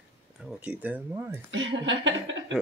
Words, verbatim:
I will keep that in mind.